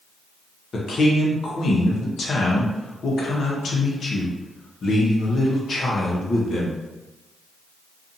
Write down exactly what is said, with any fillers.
The king and queen of the town will come out to meet you, leading a little child with them.